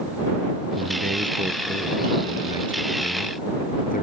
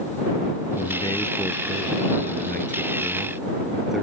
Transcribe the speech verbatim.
One day, poor Kurt got in a night shift again.